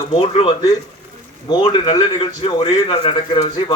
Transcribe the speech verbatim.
மூன்று வந்து மூன்று நல்ல நிகழ்ச்சியும் ஒரே நாள் நடக்கிற விஷயம்.